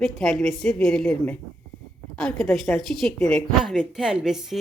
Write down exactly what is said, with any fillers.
ve telvesi verilir mi? Arkadaşlar çiçeklere kahve telvesi